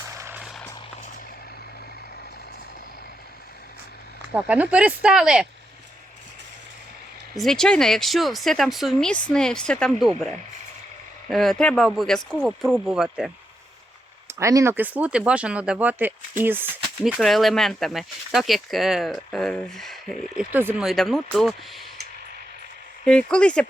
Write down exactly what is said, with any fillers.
Так, а ну перестали! Звичайно, якщо все там сумісне, все там добре. Треба обов'язково пробувати. Амінокислоти бажано давати із мікроелементами. Так як, е, е, хто зі мною давно, то колись я